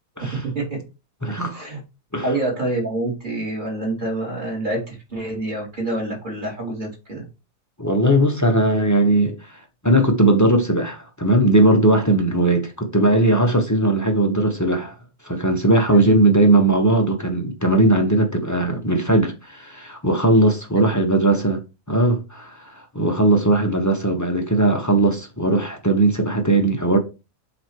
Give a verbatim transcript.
حقيقة طيب، يعني انت ولا انت ما لعبت في نادي او كده، ولا كل حجوزات وكده؟ والله بص انا يعني انا كنت بتدرب سباحه، تمام، دي برضو واحده من هواياتي. كنت بقالي عشر سنين ولا حاجه بتدرب سباحه، فكان سباحه وجيم دايما مع بعض، وكان التمارين عندنا بتبقى من الفجر، واخلص واروح المدرسه. اه واخلص واروح المدرسه، وبعد كده اخلص واروح تمرين سباحه تاني، او